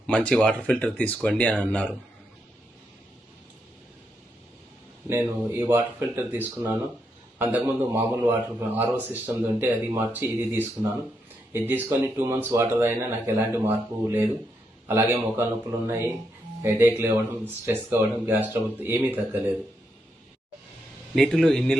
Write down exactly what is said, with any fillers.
మంచి water filter తీసుకోండి అని అన్నారు. నేను ఈ వాటర్ ఫిల్టర్ తీసుకున్నాను. అంతకుముందు మామూలు వాటర్ ఆర్ఓ సిస్టమ్ ఉంటే అది మార్చి ఇది తీసుకున్నాను. ఇది తీసుకొని టూ మంత్స్ వాటర్ అయినా నాకు ఎలాంటి మార్పు లేదు. అలాగే మోకాలు నొప్పులు ఉన్నాయి, హెడేక్ లేవడం, స్ట్రెస్ కావడం, గ్యాస్ ట్రబుల్ ఏమీ తగ్గలేదు. నీటిలో ఇన్ని